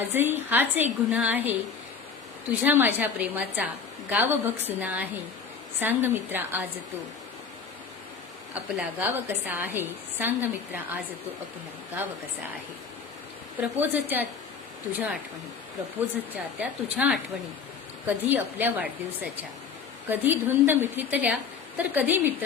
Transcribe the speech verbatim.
आजही हाच एक गुन्हा आहे तुझ्या माझ्या प्रेमाचा, गाव भगसुना आहे सांग मित्रा आज तो आपला गाव कसा आहे, सांग मित्रा आज तो आपला गाव कसा आहे. प्रपोजच्या तुझ्या आठवणी, प्रपोजच्या त्या तुझ्या आठवणी, कधी आपल्या वाढदिवसाच्या, कधी धुंद मिठीतल्या तर कधी मित्रा